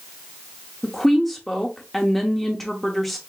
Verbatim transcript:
The queen spoke, and then the interpreter